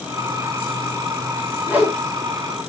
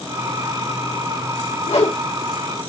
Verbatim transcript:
(no speech)